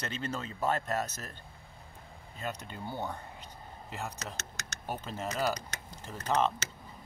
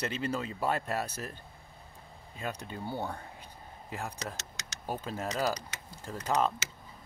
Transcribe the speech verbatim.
that even though you bypass it, you have to do more. You have to open that up to the top.